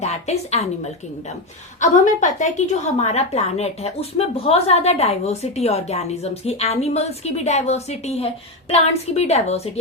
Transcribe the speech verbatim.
That is animal kingdom. अब हमें पता है कि जो हमारा प्लैनेट है उसमें बहुत ज्यादा डाइवर्सिटी ऑर्गेनिजम्स की, एनिमल्स की भी डाइवर्सिटी है, प्लांट्स की भी डाइवर्सिटी।